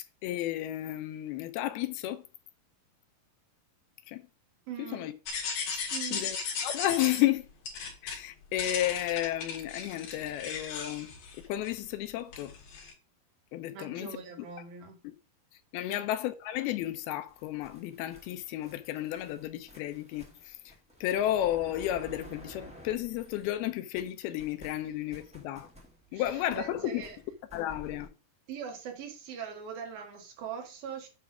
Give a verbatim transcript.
E ho detto, ah, pizzo? Sì, sì, sono io. Mm. E, e niente, ero, e quando ho visto sto diciotto ho detto, mi gioia proprio. mi ha abbassato la media di un sacco, ma di tantissimo, perché era un esame da dodici crediti. Però io a vedere quel diciotto, penso sia stato il giorno più felice dei miei tre anni di università. Gua- Guarda, Penso forse più che che la laurea. io statistica l'ho dovuta dare l'anno scorso,